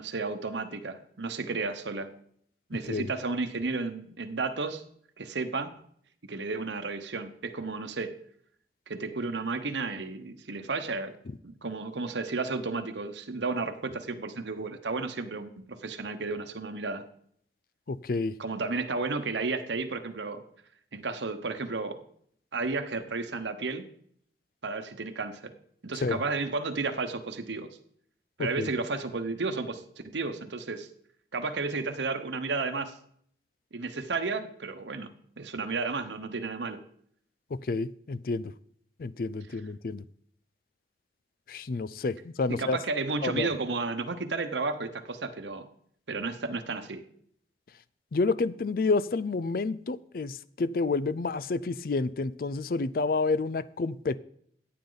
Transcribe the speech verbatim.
no sé, automática, no se crea sola. Necesitas sí. a un ingeniero en, en datos que sepa y que le dé una revisión. Es como, no sé, que te cure una máquina y si le falla, como, como se si lo hace automático, da una respuesta cien por ciento segura. Está bueno siempre un profesional que dé una segunda mirada. Ok. Como también está bueno que la I A esté ahí, por ejemplo, en caso, de, por ejemplo, hay I As que revisan la piel para ver si tiene cáncer. Entonces sí. capaz de vez en cuando tira falsos positivos. Pero okay. hay veces que los falsos positivos son positivos. Entonces, capaz que hay veces que te hace dar una mirada de más innecesaria, pero bueno, es una mirada de más, no, no tiene nada de malo. Ok, entiendo, entiendo, entiendo, entiendo. No sé. O sea, no y capaz que hay mucho miedo como a nos va a quitar el trabajo y estas cosas, pero, pero no, es, no es tan así. Yo lo que he entendido hasta el momento es que te vuelve más eficiente. Entonces ahorita va a haber una competencia